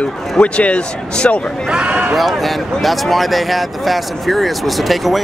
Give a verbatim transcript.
which is silver. Well, and that's why they had the Fast and Furious, was to take away